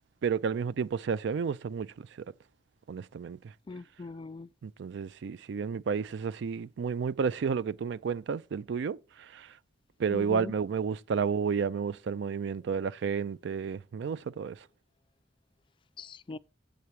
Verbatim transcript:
pero que al mismo tiempo sea ciudad. A mí me gusta mucho la ciudad, honestamente. Ujú. Entonces, si, si bien mi país es así, muy, muy parecido a lo que tú me cuentas del tuyo, pero igual Ujú. me, me gusta la bulla, me gusta el movimiento de la gente, me gusta todo eso. Sí.